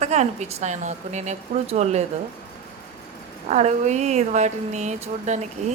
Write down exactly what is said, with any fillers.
కొత్తగా అనిపించినాయి నాకు, నేను ఎప్పుడూ చూడలేదు. ఆడ పోయి వాటిని చూడడానికి